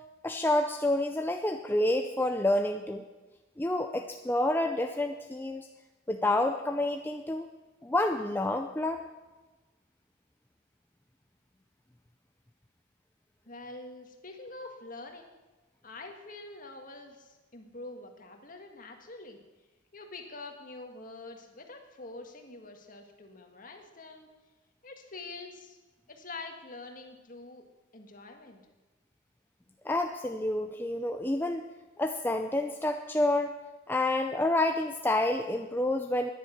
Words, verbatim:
A short stories are like a great for learning too. You explore a different themes without committing to one long plot. Well, speaking of learning, I feel novels improve vocabulary naturally. You pick up new words without forcing yourself to memorize them. It feels it's like learning through enjoyment. Absolutely, you know, even a sentence structure and a writing style improves when